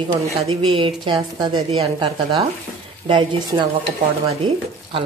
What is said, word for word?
ఉంటుంది, వేడి చేస్తుంది అది అంటారు కదా, డైజెషన్ అవ్వకపోవడం అది.